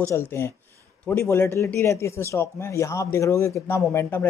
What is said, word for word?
चलते हैं, थोड़ी वॉलेटिलिटी रहती है इस स्टॉक में। यहाँ आप देख रहे हो कि कितना मोमेंटम